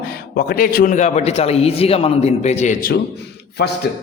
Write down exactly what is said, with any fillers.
ఒకటే ట్యూన్ కాబట్టి చాలా ఈజీగా మనం దీన్ని ప్లే చేయొచ్చు. ఫస్ట్